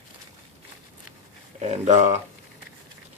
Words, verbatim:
And uh,